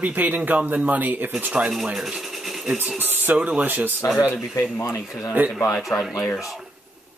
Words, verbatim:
be paid in gum than money if it's Trident layers. It's so delicious. I'd like, rather be paid in money because then I it, could buy Trident layers.